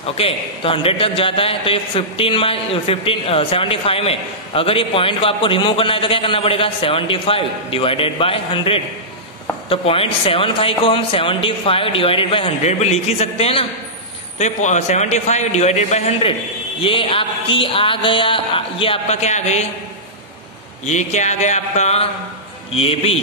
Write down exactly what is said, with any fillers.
Okay okay, तो hundred तक जाता है तो ये फिफ्टीन में फिफ्टीन सेवेंटी फाइव में अगर ये पॉइंट को आपको रिमूव करना है तो क्या करना पड़ेगा, seventy five divided by hundred. तो पॉइंट सेवन फाइव को हम seventy five divided by hundred भी लिख ही सकते हैं ना। तो ये seventy five divided by hundred ये आपकी आ गया, ये आपका क्या आ गई, ये क्या आ गया आपका, ये भी